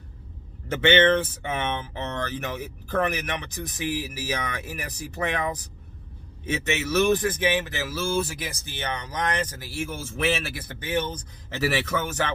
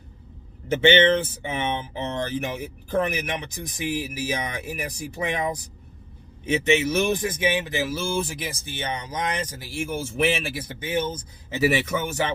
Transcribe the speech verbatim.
The Bears um, are, you know, currently the number two seed in the uh, N F C playoffs. If they lose this game, but they lose against the uh, Lions and the Eagles win against the Bills, and then they close out